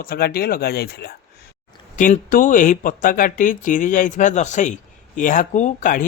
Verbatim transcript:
ପତାକାଟିଏ ଲଗାଯାଇଥିଲା। କିନ୍ତୁ ଏହି ପତାକାଟି ଚିରି ଯାଇଥିବା ଦର୍ଶାଇ ଏହାକୁ କାଢ଼ି